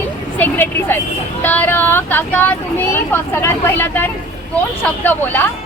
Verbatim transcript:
Secretary sir. तर काका तुम्ही सगळ्यात पहिला तर दोन शब्द बोला